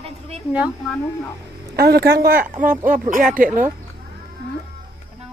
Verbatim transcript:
Ya. Ah, sekarang kok mau beli adik lo?